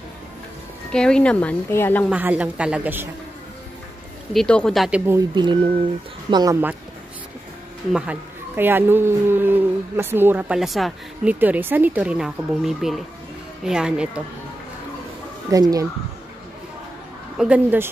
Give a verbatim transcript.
Scary naman, kaya lang mahal lang talaga siya. Dito ako dati bumibili ng mga mat. Mahal. Kaya nung mas mura pala sa Nitori, sa Nitori na ako bumibili. Ayan, ito. Ganyan. Maganda siya.